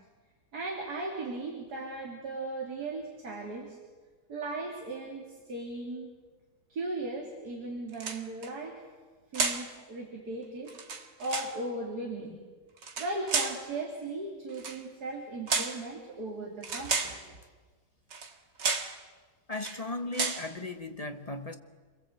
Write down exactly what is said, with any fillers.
And I believe that the real challenge lies in staying curious even when life feels repetitive or overwhelming, while consciously choosing self improvement over the comfort. I strongly agree with that purpose.